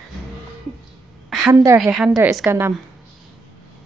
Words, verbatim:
Handel है, handel इसका नाम.